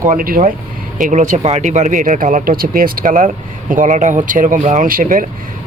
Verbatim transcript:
কোয়ালিটির হয়। এগুলো হচ্ছে পার্টি বারবি, এটার কালারটা হচ্ছে পেস্ট কালার, গলাটা হচ্ছে এরকম রাউন্ড শেপের,